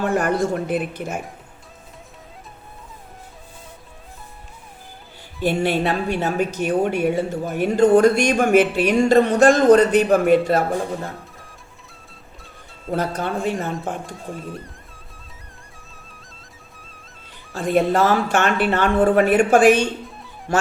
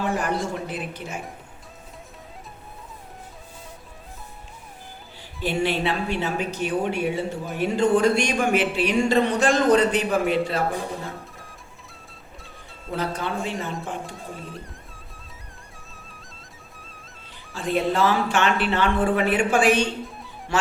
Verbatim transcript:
அழுது கொண்டிருக்கிறாய். என்னை நம்பி நம்பிக்கையோடு எழுந்து வா. இன்று ஒரு தீபம் ஏற்று, இன்று முதல் ஒரு தீபம் ஏற்று, அவ்வளவுதான். உனக்கானதை நான் பார்த்துக் கொள்கிறேன். அதையெல்லாம் தாண்டி நான் ஒருவன் இருப்பதை